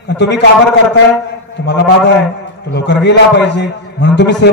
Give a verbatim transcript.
तुम्ही का बरं करताय? तुम्हाला बाधा आहे, तो लवकर गेला पाहिजे म्हणून तुम्ही